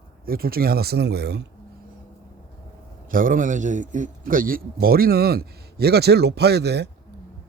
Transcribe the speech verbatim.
이 둘 중에 하나 쓰는 거예요. 자, 그러면 이제 이, 그러니까 이, 머리는 얘가 제일 높아야 돼.